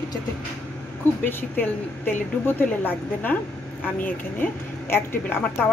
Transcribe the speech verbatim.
এটাতে খুব বেশি তেল তেলে ডুবো তেলে লাগবে না। আমি এখানে এক টেবিল আমার তাওয়া